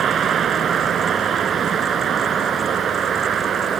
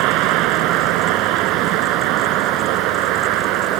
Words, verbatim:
(no speech)